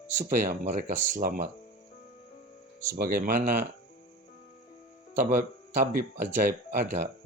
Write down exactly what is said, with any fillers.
supaya mereka selamat. Sebagaimana tabib ajaib ada